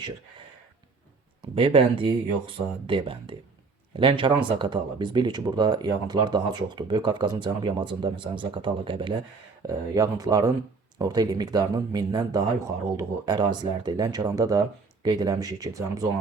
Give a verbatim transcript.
B bəndi yoxsa D bəndi? Lənkəran Zaqatala. Biz bilirik ki, burada yağıntılar daha çoxdur. Böyük Qafqazın cənub yamacında, məsələn, Zaqatala, Qəbələ yağıntıların orta illik miqdarının mindən daha yuxarı olduğu ərazilərdir. Lənkəranda da qeyd eləmişik ki, cənub zonasında